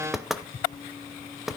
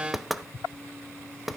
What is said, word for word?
(no speech)